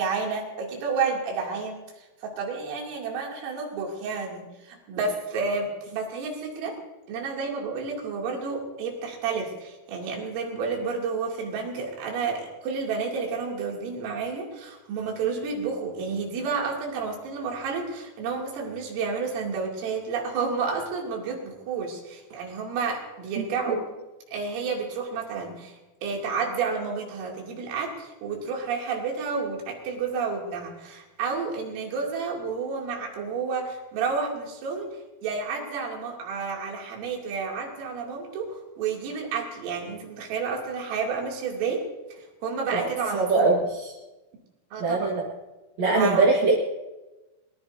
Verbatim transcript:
جعانة أكيد هو هيبقى جعان، فالطبيعي يعني يا جماعة إن إحنا نطبخ يعني. بس بس هي الفكرة إن أنا زي ما باقول لِك هو برضه هي بتختلف، يعني أنا زي ما باقول لِك برضه هو في البنك أنا كل البنات اللي كانوا متجوزين معايا هم ما كانوش بيطبخوا، يعني دي بقى أصلًا كانوا واصلين لمرحلة إن هم مثلًا مش بيعملوا ساندوتشات، لأ هم أصلًا ما بيطبخوش، يعني هم بيرجعوا آآ هي بتروح مثلًا آآ تعدّي على مامتها تجيب الأكل وتروح رايحة لبيتها وتأكّل جوزها وابنها، أو إن جوزها وهو مع وهو مروّح من الشغل يا يعدّي على م ع على حماته يا يعدّي على مامته ويجيب الأكل، يعني أنتِ متخيّلة أصلًا الحياة بقى ماشية إزاي؟ وهُم بقى لأ كده على صعبة طول. أوي. آه لا لا طبعًا. لا لا ف أنا امبارح لقيت